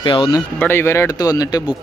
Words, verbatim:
Book. Book book book